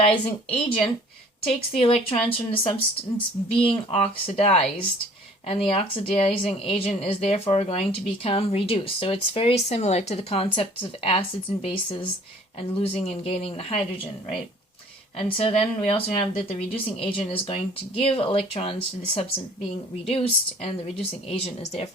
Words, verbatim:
oxidizing agent takes the electrons from the substance being oxidized, and the oxidizing agent is therefore going to become reduced. So it's very similar to the concepts of acids and bases and losing and gaining the hydrogen, right? And so then we also have that the reducing agent is going to give electrons to the substance being reduced, and the reducing agent is therefore